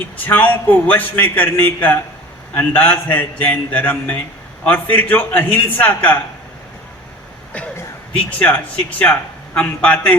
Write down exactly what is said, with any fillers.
इच्छाओं को वश में करने का अंदाज है जैन धर्म में, और फिर जो अहिंसा का दीक्षा शिक्षा हम पाते हैं